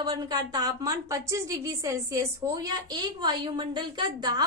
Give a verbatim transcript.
वातावरण का तापमान पच्चीस डिग्री सेल्सियस हो या एक वायुमंडल का दाब